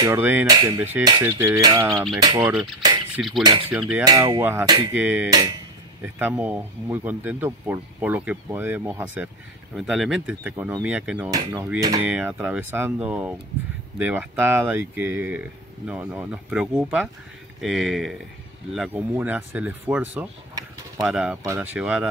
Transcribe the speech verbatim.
te ordena, te embellece, te da mejor circulación de aguas, así que estamos muy contentos por, por lo que podemos hacer. Lamentablemente esta economía que no, nos viene atravesando devastada y que no, no, nos preocupa, eh, la comuna hace el esfuerzo para, para llevar a